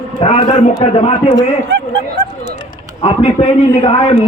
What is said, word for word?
दादर मुक्का जमाते हुए अपनी पैनी निगाहें